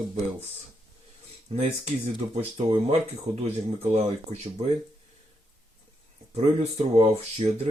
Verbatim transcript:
Белс. На ескізі до почтової марки художник Миколай Кочубей проілюстрував щедре